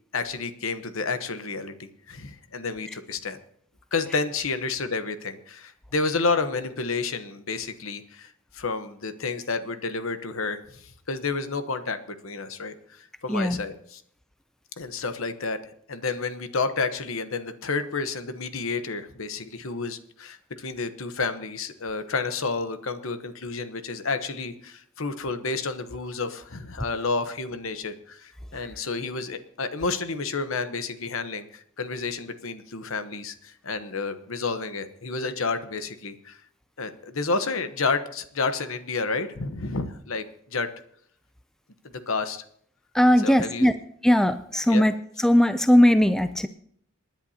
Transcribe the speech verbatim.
actually came to the actual reality, and then we took a stand because then she understood everything. There was a lot of manipulation basically from the things that were delivered to her because there was no contact between us, right, from my Yeah. side and stuff like that. And then when we talked actually, and then the third person, the mediator, basically, who was between the two families, uh, trying to solve or come to a conclusion which is actually fruitful based on the rules of uh, law of human nature. And so he was an emotionally mature man, basically handling conversation between the two families and uh, resolving it. He was a judge, basically. Uh, there's also a judge, judge in India, right? Like judge, the caste. Uh, So have yes, you? yes, yeah. So Yeah. much, so much, so many actually.